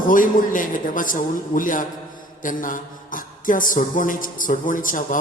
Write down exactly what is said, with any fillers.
होय म्हणलें हे देवाच्या उल्याक तेन्ना आख्ख्या सडवणे सडवणेच्या